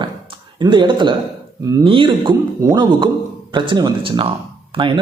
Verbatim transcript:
இந்த இடத்துல நீருக்கும் உணவுக்கும் பிரச்சனை வந்துச்சுன்னா நான் என்ன